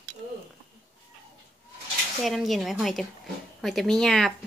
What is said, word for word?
แช่น้ำเย็นไว้หอยจะหอยจะไม่หยาบ